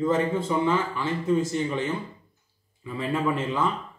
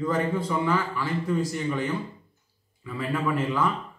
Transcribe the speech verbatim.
இதுவரைக்கும் சொன்ன அனைத்து விஷயங்களையும் நம்ம என்ன பண்ணிடலாம்,